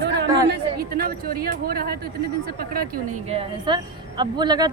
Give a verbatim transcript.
तो रामा में इतना चोरिया हो रहा है तो इतने दिन से पकड़ा क्यों नहीं गया है सर? अब वो लगा